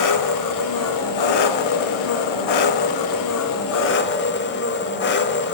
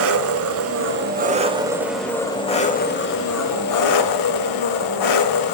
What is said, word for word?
(no speech)